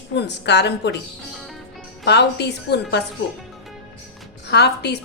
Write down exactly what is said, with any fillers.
spoons కారం పొడి, పావు టీ స్పూన్ పసుపు, హాఫ్ టీ